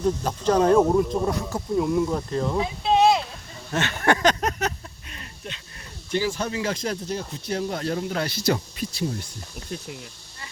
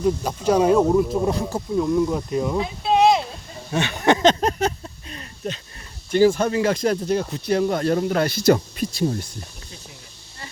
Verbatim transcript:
나쁘지 않아요. 오른쪽으로 한 컵뿐이 없는 것 같아요. 자, 지금 사빈각 씨한테 제가 구찌한 거 여러분들 아시죠? 피칭을 했어요. 피칭이요.